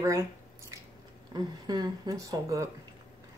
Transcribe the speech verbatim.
Mm-hmm, it's so good.